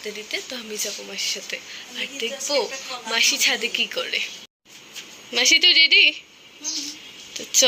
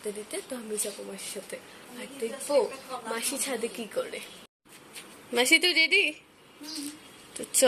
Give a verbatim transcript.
দিতে, তো আমি যাবো মাসির সাথে আর দেখবো মাসি ছাদে কি করে। মাসি তো রেডি? তো